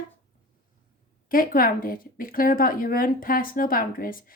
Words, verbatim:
Get grounded. Be clear about your own personal boundaries